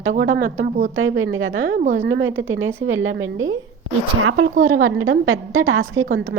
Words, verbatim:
వంట కూడా మొత్తం పూర్తయిపోయింది కదా, భోజనం అయితే తినేసి వెళ్ళామండి. ఈ చేపల కూర వండడం పెద్ద టాస్కే కొంతమంది